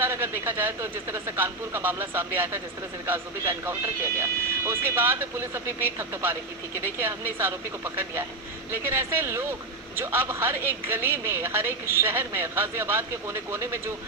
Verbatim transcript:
अगर देखा जाए तो जिस तरह से कानपुर का मामला सामने आया था, जिस तरह से विकास दुबे का एनकाउंटर किया गया, उसके बाद पुलिस अपनी पीठ थपथपा रही थी कि देखिए हमने इस आरोपी को पकड़ लिया है। लेकिन ऐसे लोग जो अब हर एक गली में, हर एक शहर में, गाजियाबाद के कोने कोने में जो